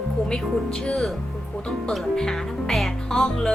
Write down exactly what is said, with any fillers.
ครูไม่คุ้นชื่อคุณครูต้องเปิดหาทั้งแปดห้องเลย